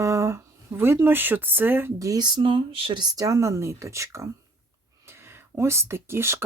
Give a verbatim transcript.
видно, що це дійсно шерстяна ниточка. Ось такі шкарпетки.